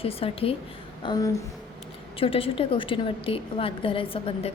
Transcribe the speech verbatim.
साठी छोट्या छोट्या गोष्टींवरती वाद घालायचा बंद